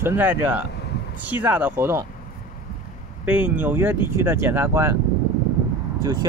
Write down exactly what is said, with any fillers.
存在着欺诈的活动，被纽约地区的检察官就宣